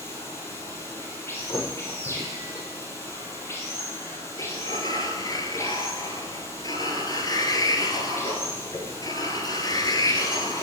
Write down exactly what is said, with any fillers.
(no speech)